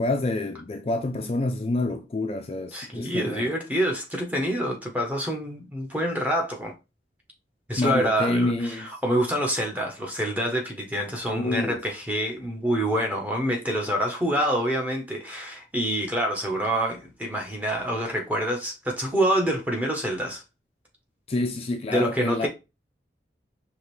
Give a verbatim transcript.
juegas de, de cuatro personas, es una locura, o sea, es, es Sí, es genial. divertido, es entretenido, te pasas un, un buen rato. Es lo Mario agradable. Tennis. O me gustan los Zeldas. Los Zeldas definitivamente son un Uf, R P G muy bueno. Obviamente te los habrás jugado, obviamente. Y claro, seguro te imaginas o te recuerdas. ¿Has jugado desde los primeros Zeldas? sí, sí, sí, De los claro, que pero no la, te.